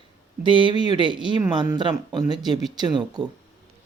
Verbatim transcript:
ദേവിയുടെ ഈ മന്ത്രം ഒന്ന് ജപിച്ചു നോക്കൂ.